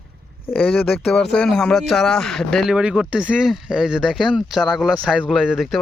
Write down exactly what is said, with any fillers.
এই যে দেখতে পাচ্ছেন আমরা চারা ডেলিভারি করতেছি। এই যে দেখেন চারাগুলোর সাইজগুলো এই যে দেখতে